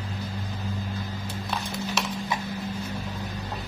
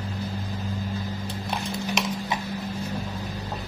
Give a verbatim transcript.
(no speech)